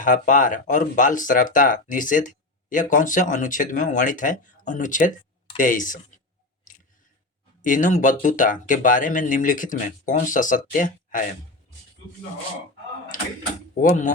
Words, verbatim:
व्यापार और बाल श्रव्यता निषेध, यह कौन से अनुच्छेद में वर्णित है? अनुच्छेद तेईस। इनम बद्दुता के बारे में निम्नलिखित में कौन सा सत्य है? वह